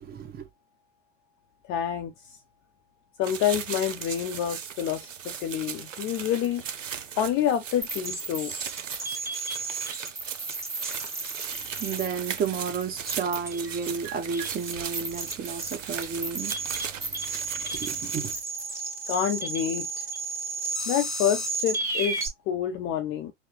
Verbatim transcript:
Thanks. Sometimes my brain works philosophically, usually only after tea though. Then tomorrow's chai will awaken your inner philosopher again. Can't wait. That first sip is cold morning.